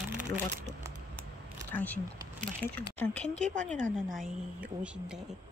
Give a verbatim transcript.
요것도 당신 한번 해주고. 일단 캔디번이라는 아이 옷인데